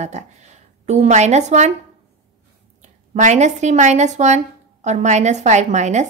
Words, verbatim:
था। To minus one, minus three minus one और minus five minus